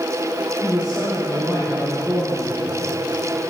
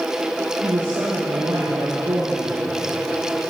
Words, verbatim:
He was son of the one that was born.